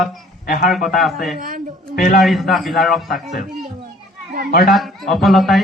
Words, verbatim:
এষাৰ কথা আছে, failure is the pillar of success, অৰ্থাৎ সফলতাই